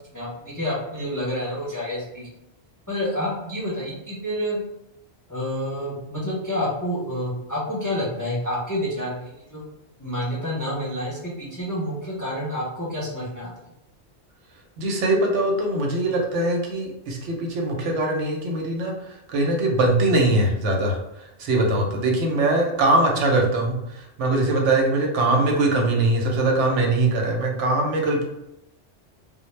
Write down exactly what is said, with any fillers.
में आप देखिए, आपको जो लग रहा है ना वो जायज़ भी है। पर आप ये बताइए कि फिर अ, मतलब क्या आपको अ, आपको क्या लगता है आपके विचार में ये जो मान्यता ना मिलना है इसके पीछे का मुख्य कारण आपको क्या समझ में आता है? जी, सही बताऊँ तो मुझे ये लगता है कि इसके पीछे मुख्य कारण ये है कि मेरी ना कहीं न कहीं बनती नहीं है ज़्यादा, सही बताऊँ तो। देखिए, मैं काम अच्छा करता हूँ। मैं आपको जैसे बताया कि मुझे काम में कोई कमी नहीं है, सबसे ज़्यादा काम मैंने ही करा है। मैं काम में कभी